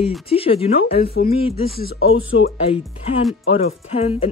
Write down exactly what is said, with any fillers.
t-shirt, you know. And for me, this is also a ten out of ten. And